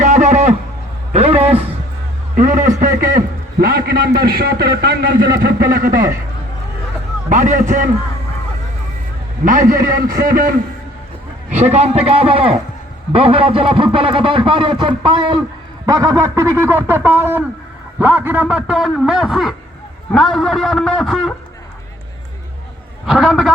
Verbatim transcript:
আবারও ইউনুস ইউনুস থেকে lucky number সতেরো টাঙ্গাইল জেলা ফুটবল একাদশ বাড়িয়েছেন নাইজেরিয়ান সেভেন। সেখান থেকে আবারও বগুড়া জেলা ফুটবল একাদশ বাড়িয়েছেন পায়েল। দেখা যাক তিনি কি করতে পারেন। Lucky number ten Messi, Nigerian Messi সেখান থেকে